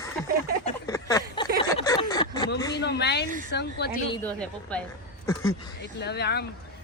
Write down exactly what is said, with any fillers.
મમ્મીનો માઇન્ડ સંકોચી લીધો છે પપ્પાએ, એટલે હવે આમ